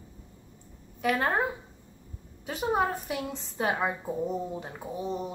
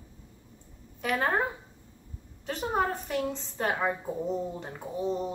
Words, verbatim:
And I don't know, there's a lot of things that are gold and gold